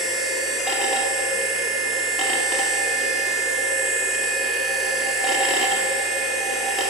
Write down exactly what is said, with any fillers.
(no speech)